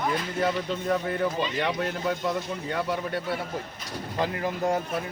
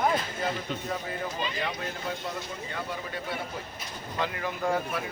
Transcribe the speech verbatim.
ఎనిమిది యాభై తొమ్మిది యాభై ఇరవై యాభై ఎనభై పదకొండు యాభై అరవై డెబ్బై ఎనభై పన్నెండు వందల పన్నెండు